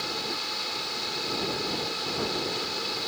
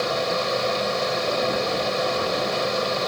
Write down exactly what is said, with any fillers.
(no speech)